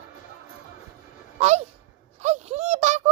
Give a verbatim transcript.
Hey, hey, can you get back?